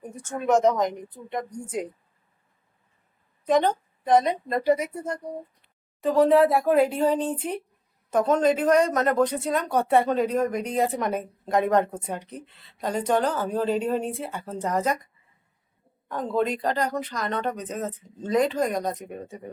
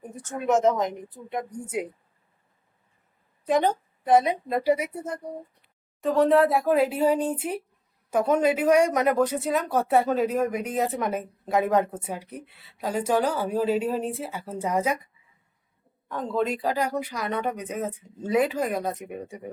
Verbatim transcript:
কিন্তু চুল বাঁধা হয়নি, চুলটা ভিজে। চলো তাহলে লোকটা দেখতে থাকো। তো বন্ধুরা দেখো রেডি হয়ে নিয়েছি, তখন রেডি হয়ে মানে বসেছিলাম, কর্তা এখন রেডি হয়ে বেরিয়ে গেছে, মানে গাড়ি বার করছে আর কি। তাহলে চলো আমিও রেডি হয়ে নিয়েছি, এখন যাওয়া যাক। ঘড়ি কাটা এখন সাড়ে নটা বেজে গেছে, লেট হয়ে গেল আজকে বেরোতে বেরোতে।